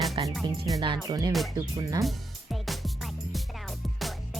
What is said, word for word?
నాకు అనిపించిన దాంట్లోనే వెతుక్కున్నాం.